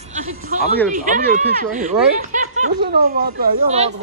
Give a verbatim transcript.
I'm gonna get a, I'm gonna get a picture right here, right? What's in on my thing? Y'all know